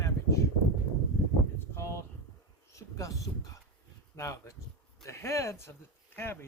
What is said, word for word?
cabbage. It's called suka suka. Now, the, the heads of the cabbage